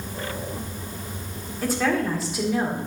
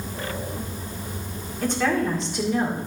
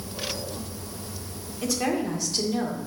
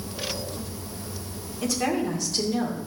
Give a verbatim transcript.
It's very nice to know